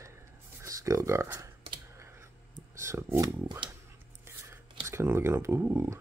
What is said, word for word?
Skilgar. So, ooh. It's kind of looking up. Ooh.